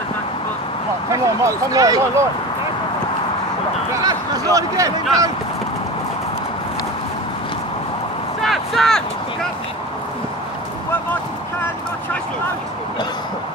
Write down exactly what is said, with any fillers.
Come on, Mark, come on, Lord, Lord. That's Lord again, go. Sam, Sam! Well, Martin, you can, not chase the